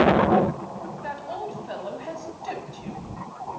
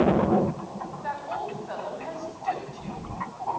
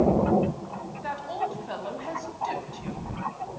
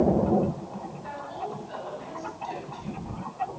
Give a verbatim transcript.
That old fellow has duped you.